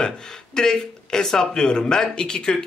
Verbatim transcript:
Direkt hesaplıyorum ben. iki kök